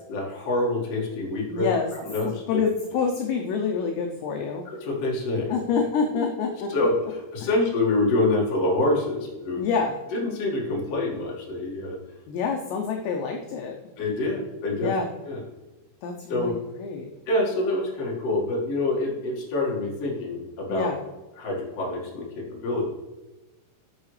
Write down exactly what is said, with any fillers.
That horrible tasting wheatbread Yes, nuts, but it's supposed to be really, really good for you. that's what they say. So, essentially, we were doing that for the horses who Yeah. didn't seem to complain much. They, uh Yeah, sounds like they liked it. they did, they Yeah, definitely did. that's really So, great. yeah, so that was kinda cool, but, you know, it it started me thinking about Yeah. hydroponics and the capability.